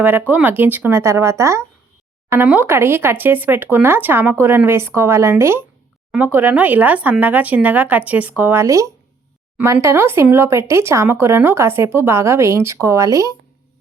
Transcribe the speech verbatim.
వరకు మగ్గించుకున్న తర్వాత మనము కడిగి కట్ చేసి పెట్టుకున్న చామకూరను వేసుకోవాలండి. చామకూరను ఇలా సన్నగా చిన్నగా కట్ చేసుకోవాలి. మంటను సిమ్లో పెట్టి చామకూరను కాసేపు బాగా వేయించుకోవాలి.